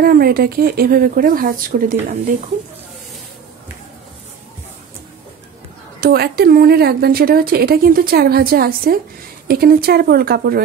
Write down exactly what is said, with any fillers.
আমরা এটাকে এভাবে করে ভাঁজ করে দিলাম। দেখুন, তো একটা মনে রাখবেন, সেটা হচ্ছে এটা কিন্তু চার ভাজা আছে, এখানে চার পল কাপড় রয়েছে।